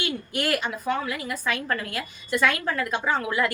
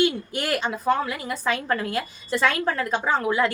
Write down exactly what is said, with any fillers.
ஏ அந்த ஃபார்ம்ல நீங்க சைன் பண்ணுவீங்க. ஸோ சைன் பண்ணதுக்கு அப்புறம் அங்க உள்ள